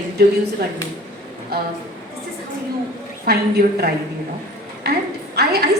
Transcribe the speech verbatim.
interviews kandu. Uh, this is how you find your tribe, you know. And I, I